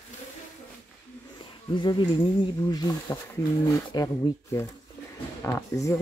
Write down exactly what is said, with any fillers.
Vous avez les mini bougies parfumées Airwick à zéro